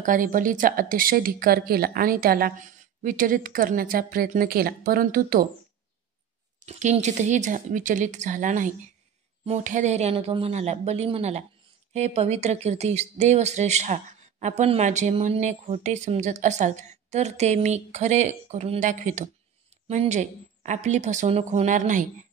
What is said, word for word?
सरकाने बलीचा अतिशय धिक्कार केला आणि त्याला विचलित करण्याचा प्रयत्न केला, परंतु तो किंचितही झा विचलित झाला नाही. मोठ्या धैर्याने तो म्हणाला. बली म्हणाला, हे पवित्र कीर्ती देवश्रेष्ठा, आपण माझे म्हणणे खोटे समजत असाल तर ते मी खरे करून दाखवितो, म्हणजे आपली फसवणूक होणार नाही.